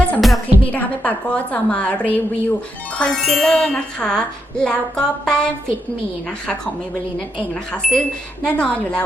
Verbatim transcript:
สำหรับคลิปนี้นะคะแม่ปาก็จะมารีวิวคอนซีลเลอร์นะคะแล้วก็แป้งฟิตมีนะคะของ Maybelline นั่นเองนะคะซึ่งแน่นอนอยู่แล้ว